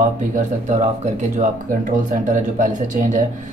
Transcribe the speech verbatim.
आप भी कर सकते हो और ऑफ करके जो आपका कंट्रोल सेंटर है जो पहले से चेंज है